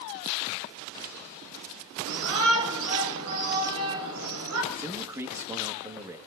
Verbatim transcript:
Soon the creek swung off from the ridge.